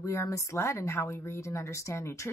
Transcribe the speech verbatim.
we are misled in how we read and understand nutrition.